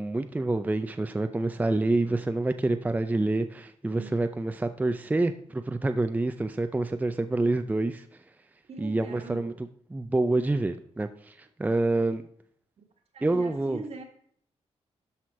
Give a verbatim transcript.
muito envolvente, você vai começar a ler e você não vai querer parar de ler, e você vai começar a torcer pro protagonista, você vai começar a torcer para eles dois, Que e é uma história legal. muito boa de ver, né? Ahn, eu não vou. Gracinhas é.